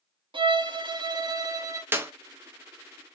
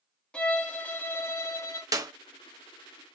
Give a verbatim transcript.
(no speech)